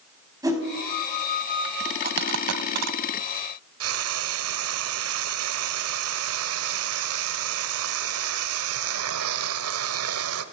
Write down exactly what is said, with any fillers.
(no speech)